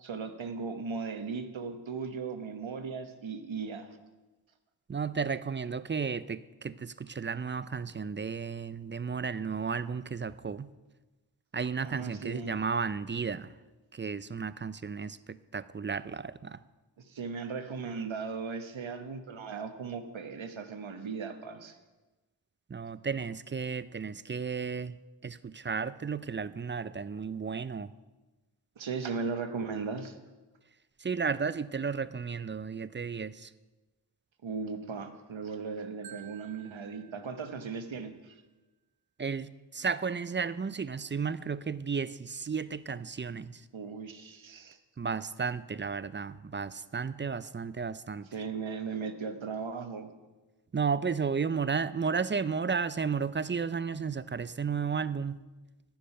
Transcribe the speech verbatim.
solo tengo modelito tuyo, memorias y I A. No, te recomiendo que te, que te escuches la nueva canción de, de Mora, el nuevo álbum que sacó. Hay una Ah, canción que se sí, llama Bandida, que es una canción espectacular, la verdad. sí me han recomendado ese álbum, pero me ha dado como pereza, se me olvida, parce. No, tenés que, tenés que escucharte lo que el álbum, la verdad, es muy bueno. Sí, sí me lo recomiendas. Sí, la verdad, sí te lo recomiendo, diez de diez. Upa, luego le, le pego una miradita. ¿Cuántas canciones tiene? Él sacó en ese álbum, si no estoy mal, creo que diecisiete canciones. Uy, Bastante, la verdad. Bastante, bastante, bastante. sí, me, me metió al trabajo. No, pues obvio, Mora, Mora se demora, se demoró casi dos años en sacar este nuevo álbum.